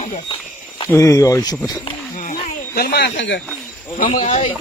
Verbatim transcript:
आयुष्यपत चल मला सांग